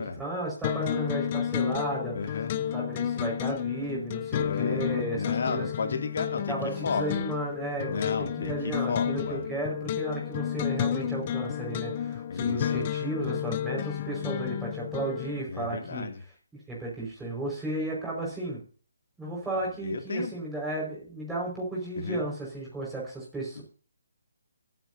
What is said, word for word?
Ah, você tá pagando remédio parcelada, uhum. Não sabe se vai estar vivo, não sei o que, essas não, coisas. Não pode ligar, não. Acaba te desanimando, é, você não, tem que ir ali, não, aquilo que eu quero, porque na hora que você né, realmente alcança ali, né, os seus objetivos, as suas metas, o pessoal tá ali pra te aplaudir, falar é que sempre acreditou em você e acaba assim. Não vou falar que, que assim, me dá, é, me dá um pouco de, uhum. de ânsia assim, de conversar com essas pessoas.